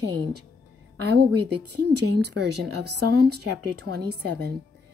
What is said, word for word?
change. I will read the King James Version of Psalms chapter twenty-seven.